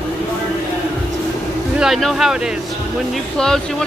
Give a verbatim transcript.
Because I know how it is. When you close, you want